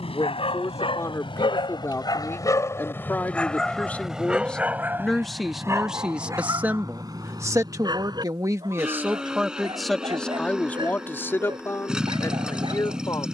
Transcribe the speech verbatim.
went forth upon her beautiful balcony and cried with a piercing voice, "Nurses, nurses, assemble! Set to work and weave me a silk carpet such as I was wont to sit upon at my dear father."